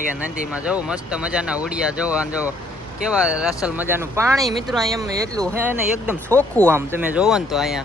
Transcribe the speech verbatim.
નંદીમાં જવું મસ્ત મજાના ઉડિયા જવો આમ જો કેવા અસલ મજાનું પાણી મિત્રો એમ એટલું હે ને એકદમ ચોખ્ખું આમ તમે જોવો ને તો અહીંયા